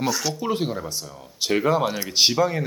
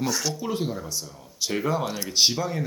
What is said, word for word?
한번 거꾸로 생각해 봤어요. 제가 만약에 지방에